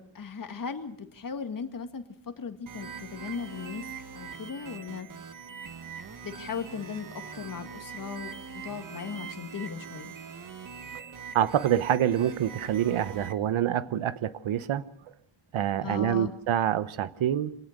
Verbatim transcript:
ه هل بتحاول إن أنت مثلًا في الفترة دي ت تتجنب الناس أو كده والّا بتحاول تندمج أكتر مع الأسرة وتقعد معاهم عشان تهدى شوية؟ أعتقد الحاجة اللي ممكن تخلّيني أهدى هو إن أنا آكل أكلة كويسة، آآ أنام آه. ساعة أو ساعتين